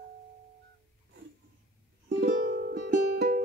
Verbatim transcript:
(no speech)